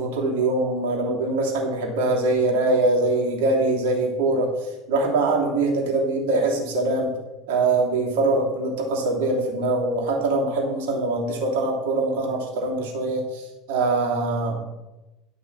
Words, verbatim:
طول اليوم لمّا بيبقى مثلًا بيحبها زي قراية، زي جري، زي كورة، الواحد بقى عقله بيهدى كده بيبدأ يحس بسلام، آآ بيفرّغ كل الطاقة السلبية اللي في دماغه، وحتى لو باحب مثلًا لو ما عنديش وقت ألعب كورة ممكن ألعب شطرنج شوية. آآ